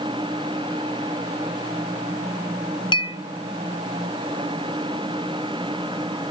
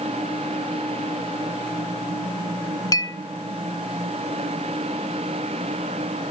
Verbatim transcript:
(no speech)